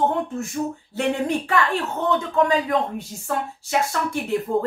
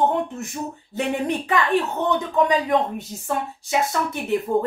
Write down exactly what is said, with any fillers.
auront toujours l'ennemi, car il rôde comme un lion rugissant, cherchant qui dévorer.